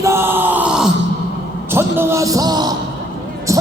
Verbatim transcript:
전능하사